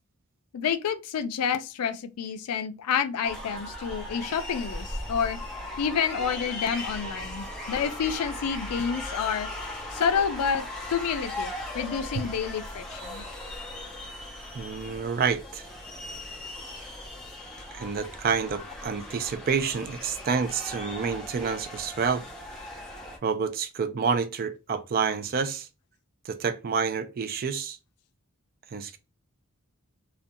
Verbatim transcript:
They could suggest recipes and add items to a shopping list or even order them online. The efficiency gains are subtle but cumulative, reducing daily friction. Mm, right. And that kind of anticipation extends to maintenance as well. Robots could monitor appliances, detect minor issues, and